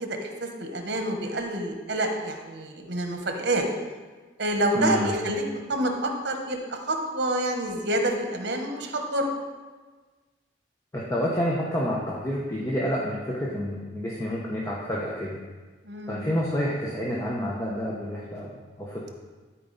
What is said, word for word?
كده إحساس بالأمان وبيقلل القلق يعني من المفاجآت، آآ لو ده إمم. بيخلّيك متطمن أكتر يبقى خطوة يعني زيادة في الأمان ومش هتضر. بس أوقات يعني حتى مع التحضير بييجي لي قلق من فكرة إن جسمي ممكن يتعب فجأة كده، إمم. ففي نصايح تساعدني أتعامل مع القلق ده قبل الرحلة أو أو في